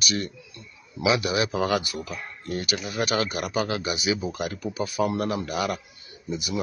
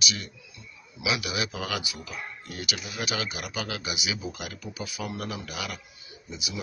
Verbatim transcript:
si madhara pavakadzoka chakakata kagara pakagazebo karipo pafamu nana Mudhara nedzimwe